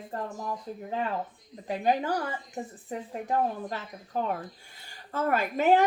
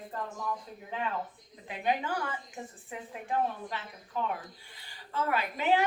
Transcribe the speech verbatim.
They've got them all figured out, but they may not because it says they don't on the back of the card. All right, may I